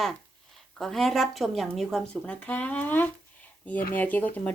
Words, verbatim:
ขอให้รับชมอย่างมีความสุขนะคะนี่ยายแมวเก๊ก็จะมา